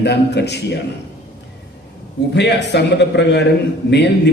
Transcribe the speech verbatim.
രണ്ടാം കക്ഷിയാണ്. ഉഭയ സമ്മതപ്രകാരം മേൽ